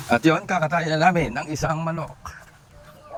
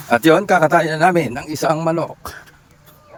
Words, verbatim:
At yun, kakatayin na namin ng isang manok.